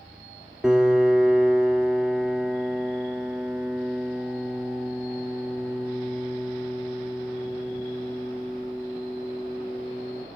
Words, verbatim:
(no speech)